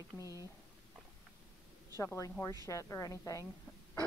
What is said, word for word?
like me shoveling horse shit or anything.